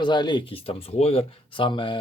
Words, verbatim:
взагалі якийсь там зговір саме